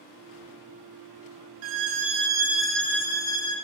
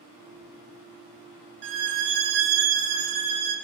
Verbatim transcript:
(no speech)